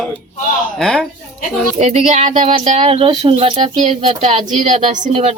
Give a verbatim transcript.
হ্যাঁ এদিকে আদা বাটা রসুন বাটা পেঁয়াজ বাটা জিরা দারচিনি বাটা